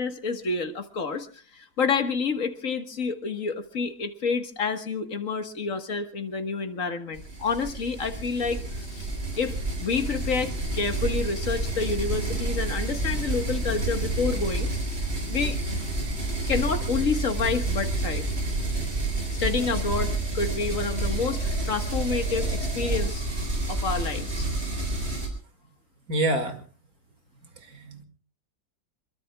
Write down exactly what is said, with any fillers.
is real, of course, but I believe it fades you, you fe- it fades as you immerse yourself in the new environment. Honestly, I feel like if we prepare carefully, research the universities, and understand the local culture before going, we cannot only survive but thrive. Studying abroad could be one of the most transformative experience of our lives. Yeah,